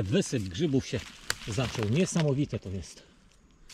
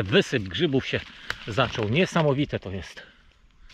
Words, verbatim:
Wysyp grzybów się zaczął. Niesamowite to jest.